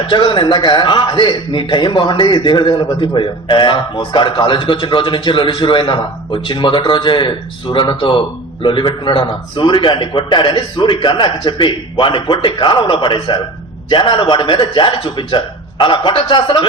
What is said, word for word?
వచ్చావు కదా ఇందాక అదే నీ టైం బాగుండి దేవుడి దేవుడు బతికిపోయావు. మోస్కాడు కాలేజీకి వచ్చిన రోజు నుంచి లొలి షురు అయిందన్నా. వచ్చిన మొదటి రోజే సూరన్నతో లొల్లి పెట్టుకున్నాడన్నా. సూరిగాడిని కొట్టాడని సూరి కన్నాకి చెప్పి వాడిని కొట్టి కాలంలో పడేశారు. జనాలు వాడి మీద జాలి చూపించారు. అలా కొట్ట చేస్తలో